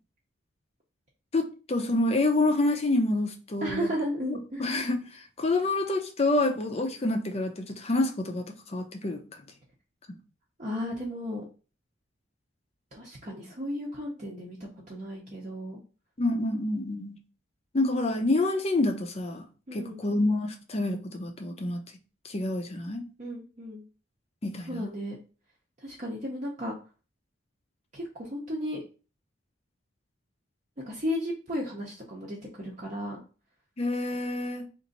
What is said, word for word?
ちょっとその英語の話に戻すと、子供の時とやっぱ大きくなってからってちょっと話す言葉とか変わってくる感じかな。ああ、でも、確かにそういう観点で見たことないけど、うんうんうんうん。なんかほら、日本人だとさ、結構うん、子供の喋る言葉と大人って違うじゃないうん、うん。みたいな。そうだね。確かに、でもなんか、結構本当に、なんか政治っぽい話とかも出てくるから、へえ。